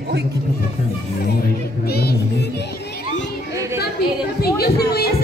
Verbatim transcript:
Uy, papi, papi, yo sí voy a